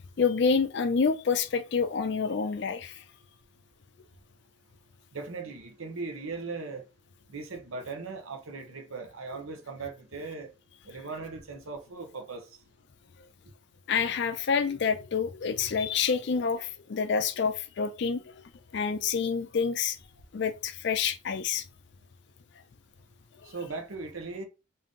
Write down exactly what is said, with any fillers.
You gain a new perspective on your own life. Definitely, it can be a real uh, reset button after a trip. I always come back with a revived sense of uh, purpose. I have felt that too. It's like shaking off the dust of routine and seeing things with fresh eyes. So back to Italy.